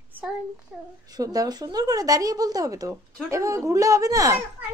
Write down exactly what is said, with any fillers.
সুন্দর করে দাঁড়িয়ে বলতে হবে তো, এভাবে ঘুরলে হবে না।